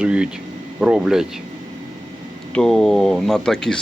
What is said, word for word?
роблять, то на такі